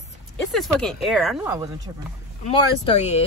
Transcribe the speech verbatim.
It's this fucking air. I knew I wasn't tripping. Moral story is